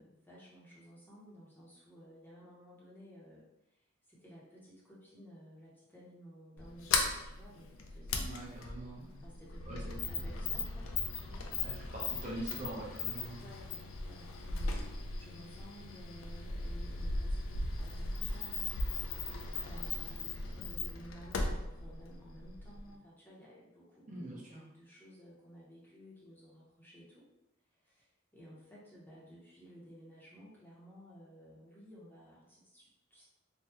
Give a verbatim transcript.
vachement de choses ensemble dans le sens où, heu, il y a un moment donné, heu, c'était la petite copine, heu, la petite amie de mon d'un de mes potes, tu vois? Donc pour te dire, Ouais, heu, carrément. enfin c'était Ouais, devenu, heu, la c'est belle-sœur quoi, tu vois? Elle fait partie de ton histoire, ouais, carrément. Ouais, ouais, voilà, on a fait beaucoup de choses ensemble, heu, et on pratique depuis trois quatre ans. Hem, on est devenues maman, enfin même en même temps, enfin tu vois? Il y a eu beaucoup Mmh, bien sûr. de de choses, heu, qu'on a vécues, qui nous ont rapprochées et tout. Et en fait, bah, depuis le déménagement, clairement, heu, oui, on va alors tu tu tu